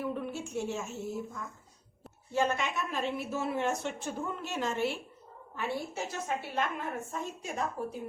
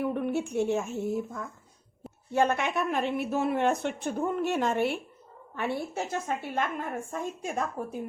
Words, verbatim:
निवडून घेतलेली आहे पहा. याला काय करणार आहे मी दोन वेळा स्वच्छ धुवून घेणार आहे आणि त्याच्यासाठी लागणारं साहित्य दाखवते.